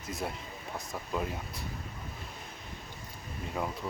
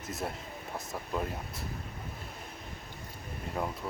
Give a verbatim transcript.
Güzel. Passat varyant. bir nokta altı